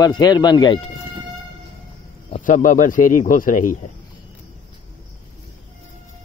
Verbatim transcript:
पर शेर बन गए थे, अब सब बबर शेरी घुस रही है।